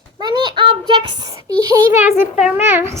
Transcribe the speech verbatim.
Many objects behave as if they're mass.